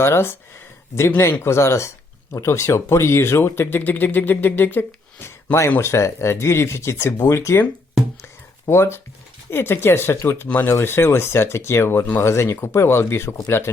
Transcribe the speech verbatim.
Зараз дрібненько зараз ото все поріжу. Тик-тик-тик-тик-тик-тик-тик-тик. Маємо ще дві ріпчаті цибульки. От. І таке ще тут в мене лишилося, таке от в магазині купив, але більше купляти